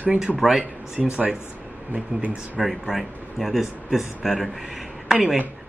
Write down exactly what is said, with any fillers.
It's going too bright. Seems like it's making things very bright. Yeah, this this is better. Anyway,